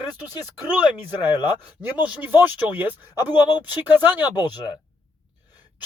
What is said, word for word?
Chrystus jest królem Izraela, niemożliwością jest, aby łamał przykazania Boże.